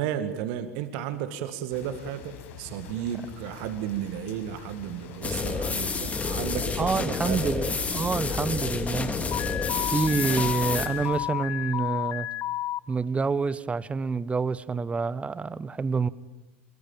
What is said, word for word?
تمام تمام انت عندك شخص زي ده في حياتك؟ صديق، حد من العيله، حد من الاسره عندك؟ اه الحمد لله اه الحمد لله. في انا مثلا آه، متجوز، فعشان متجوز فانا ب- بحب